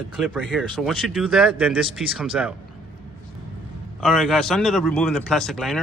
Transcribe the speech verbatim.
the clip right here. So once you do that, then this piece comes out. All right, guys, so I ended up removing the plastic liner.